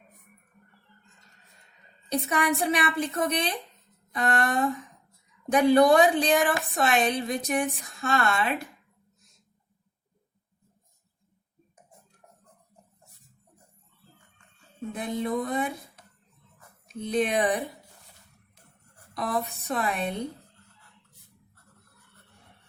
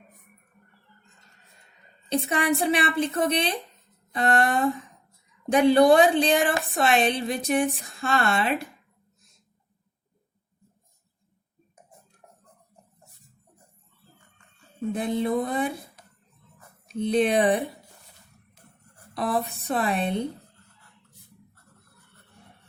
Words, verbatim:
इसका आंसर में आप लिखोगे the lower layer of soil which is hard the lower layer of soil